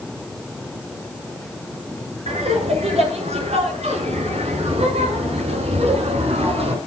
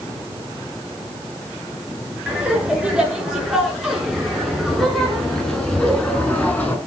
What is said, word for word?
(no speech)